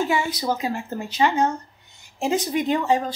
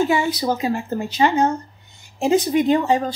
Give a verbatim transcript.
Hi guys, welcome back to my channel. In this video, I will